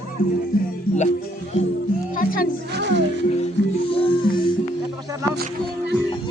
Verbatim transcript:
Lah. Hasan.